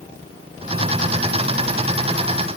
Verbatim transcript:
(no speech)